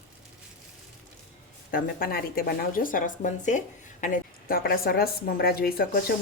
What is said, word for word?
તમે પણ આ રીતે બનાવજો, સરસ બનશે. અને તો આપણા સરસ મમરા જોઈ શકો છો